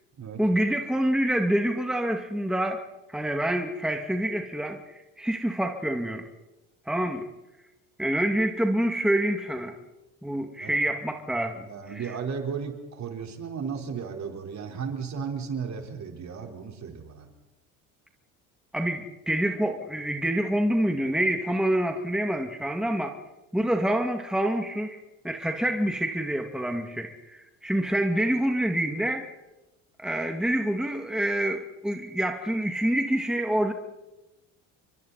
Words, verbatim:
Evet. Bu gece konuyla dedikodu arasında hani ben felsefik açıdan hiçbir fark görmüyorum. Tamam mı? Yani öncelikle bunu söyleyeyim sana. Bu şeyi yapmak lazım. Yani bir alegori koruyorsun ama nasıl bir alegori? Yani hangisi hangisine refer ediyor abi? Onu söyle bana. Abi gece, gece kondu muydu? Neyi? Tam adını hatırlayamadım şu anda ama bu da tamamen kanunsuz ve kaçak bir şekilde yapılan bir şey. Şimdi sen dedikodu dediğinde e, dedikodu e, yaptığın üçüncü kişi orada